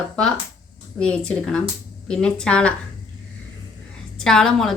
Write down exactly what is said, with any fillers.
കപ്പ വേവിച്ചെടുക്കണം. പിന്നെ ചാള ചാള മുളക്